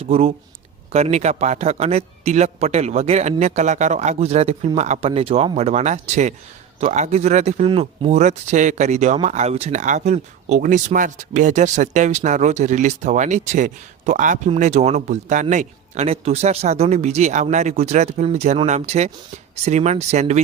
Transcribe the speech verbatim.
गुरु, कर्णिका पाठक और तिलक पटेल वगैरह अन्य कलाकारों आ गुजराती फिल्म में आपने जोवा मळवाना छे। तो आ गुजराती फिल्मનું મુહૂર્ત છે એ કરી દેવામાં આવ્યું છે અને આ ફિલ્મ ઓગણીસ માર્ચ બે હજાર સત્યાવીસના રોજ રિલીઝ થવાની છે। તો આ ફિલ્મને જોવાનું ભૂલતા નહીં। અને તુષાર સાધુની બીજી આવનારી ગુજરાતી ફિલ્મ જેનું નામ છે શ્રીમાન સેન્ડવિચ